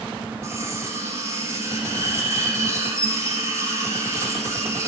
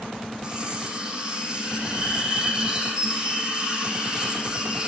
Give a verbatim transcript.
(no speech)